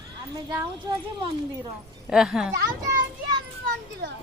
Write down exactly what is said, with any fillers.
ଆମେ ଯାଉଛୁ ଆଜି ମନ୍ଦିର।